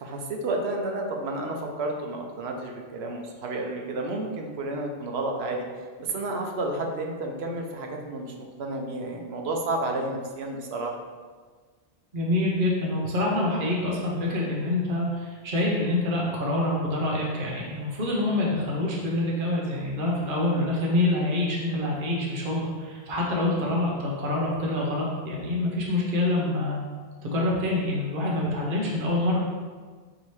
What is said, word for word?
فحسيت وقتها إن أنا طب ما أنا أنا فكّرت وما اقتنعتش بالكلام وصحابي قالوا لي كده، ممكن كلنا نكون غلط عادي، بس أنا هافضل لحد إمتى مكمّل في حاجات أنا مش مقتنع بيها يعني، الموضوع صعب عليّا نفسيًا بصراحة. جميل جدًا، وبصراحة أنا باحييك أصلًا فكرة إن أنت شايف إن أنت لأ قرارك وده رأيك يعني المفروض إن هم ما يتدخلوش في فكرة الجواز، يعني ده في الأول وفي الآخر مين اللي هيعيش؟ أنت اللي هتعيش مش هم، فحتى لو أنت قرارك قرارك طلع غلط يعني ما فيش مشكلة لمّا تجرّب تاني، يعني الواحد ما بيتعلمش من أول مرّة.